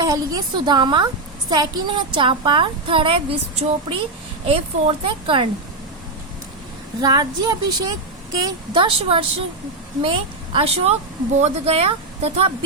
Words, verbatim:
पहली है सुदामा, सेकंड है चापार, थर्ड है विश्व झोपड़ी, ए फोर्थ है कर्ण। राज्य अभिषेक के दस वर्ष में अशोक बोध गया तथा